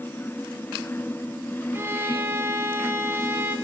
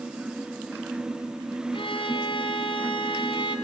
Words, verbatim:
(no speech)